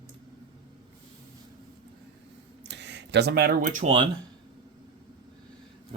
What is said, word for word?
It doesn't matter which one.